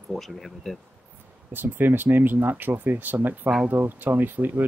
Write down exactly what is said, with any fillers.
Unfortunately, we never did. There's some famous names in that trophy: Sir Nick Faldo, Tommy Fleetwood.